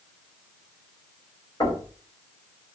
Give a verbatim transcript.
(no speech)